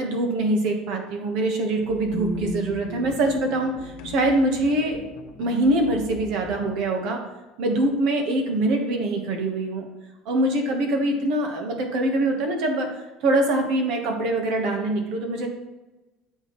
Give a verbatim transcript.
धूप नहीं सेक पाती हूँ, मेरे शरीर को भी धूप की ज़रूरत है। मैं सच बताऊँ, शायद मुझे महीने भर से भी ज़्यादा हो गया होगा, मैं धूप में एक मिनट भी नहीं खड़ी हुई हूँ। और मुझे कभी-कभी इतना मतलब कभी-कभी होता है ना, जब थोड़ा-सा भी मैं कपड़े वग़ैरह डालने निकलूँ तो मुझे